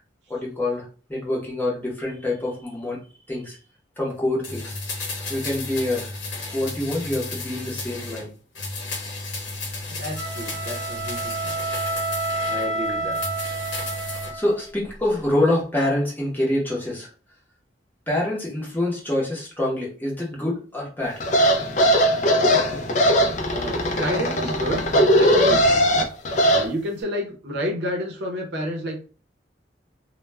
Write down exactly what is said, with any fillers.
what you call networking or different type of mon- things from core things. You can be uh, what you want. You have to be in the same line. That's true. That's completely true. I agree with that. So speaking of role of parents in career choices, parents influence choices strongly. Is that good or bad? Uh, Guidance is good. Uh, you can say like right guidance from your parents, like